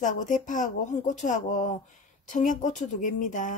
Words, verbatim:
잎사하고 대파하고 홍고추하고 청양고추 두 개입니다.